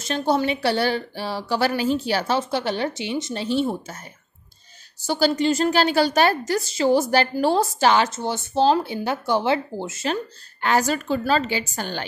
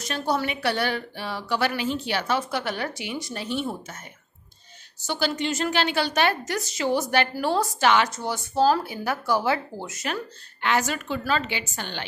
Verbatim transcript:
Question को हमने colour cover नहीं किया था उसका कलर चेंज नहीं होता है। सो कंक्लूजन क्या निकलता है, this shows that no starch was formed in the covered portion as it could not gate sunlight.